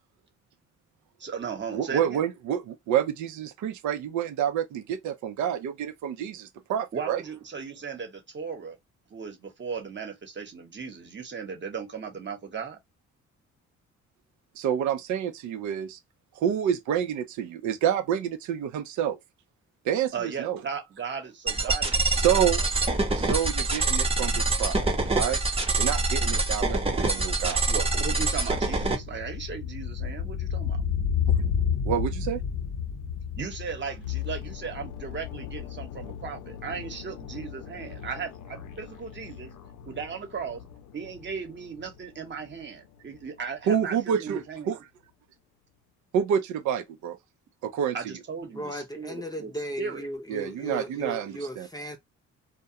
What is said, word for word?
So no, hold on, when, when, when, wherever Jesus is preached, right, you wouldn't directly get that from God. You'll get it from Jesus, the prophet, Why right? You, so you're saying that the Torah, who is before the manifestation of Jesus, you saying that they don't come out the mouth of God? So what I'm saying to you is, who is bringing it to you? Is God bringing it to you himself? The answer uh, is yeah, no. God, God is so God is so. So you're getting it from his prophet, right? You're not getting it directly from your God. What, what you talking about, Jesus? Like, I ain't shake Jesus' hand. What you talking about? What would you say? You said like like you said I'm directly getting something from a prophet. I ain't shook Jesus' hand. I have a physical Jesus who died on the cross. He ain't gave me nothing in my hand. I who who put you who, who put you the Bible, bro? According I to just you, told you, bro. At the end of the day, you, yeah, you're not you're not you're a fan.